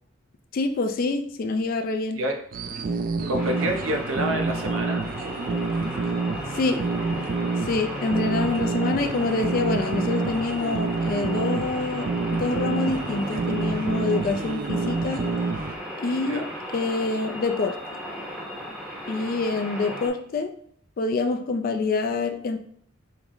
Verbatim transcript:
Sí, pues sí, sí nos iba re Y bien. hoy competías y entrenabas en la semana. Sí, sí, entrenábamos la semana y como te decía, bueno, nosotros teníamos eh, dos, dos ramos distintos, teníamos educación física y ¿Ya? eh, deporte. Y en deporte podíamos convalidar